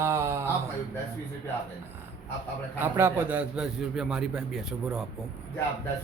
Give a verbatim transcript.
આપણા દસ વીસ રૂપિયા આપે આપણા પચાસ દસ રૂપિયા મારી પાસે બેસો બરો આપો